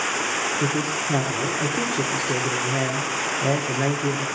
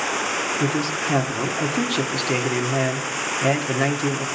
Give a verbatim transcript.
It is capital. I think Ship is taken in hand, right? The nineteenth